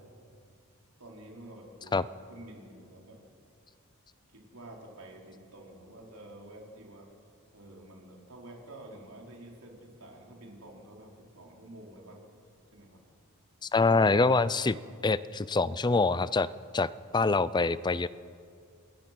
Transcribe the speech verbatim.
ตอนนี้มันแบบครับหาเครื่องบินอยู่แล้วแบบคิดว่าจะไปบินตรงหรือว่าจะแวะดีวะเออมันแบบถ้าแวะก็อย่างน้อยได้ยืดเส้นยืดสายถ้าบินตรงก็แบบสิบสองชั่วโมงเลยปะใช่ไหมครับใช่ก็ประมาณสิบเอ็ดสิบสองชั่วโมงครับจากจากบ้านเราไปไปเยอะ